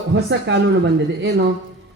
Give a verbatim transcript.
ಹೊಸ ಕಾನೂನು ಬಂದಿದೆ. ಏನು?